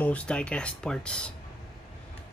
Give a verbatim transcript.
most die-cast parts.